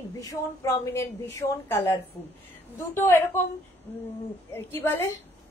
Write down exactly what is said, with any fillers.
ভীষণ প্রমিনেন্ট, ভীষণ কালারফুল, দুটো এরকম কি বলে